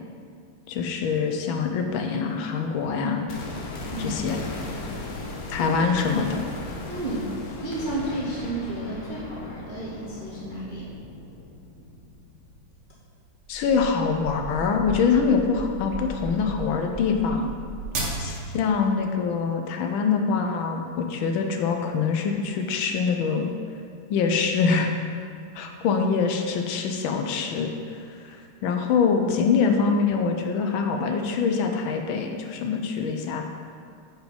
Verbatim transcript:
就是像日本呀、韩国呀这些，台湾什么的。那你印象最深、觉得最好玩的一次是哪里？最好玩儿，我觉得他们有不好啊不同的好玩的地方。像那个台湾的话，我觉得主要可能是去吃那个夜市，逛夜市吃小吃。然后景点方面，我觉得还好吧，就去了一下台北，就什么去了一下